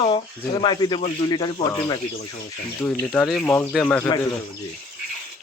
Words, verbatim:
মাইপি দেবেন দুই লিটারই পর দিন মাইপি দেবেন, সমস্যা নেই। দুই লিটারই মগ দিয়ে মাইপি দেবেন। জি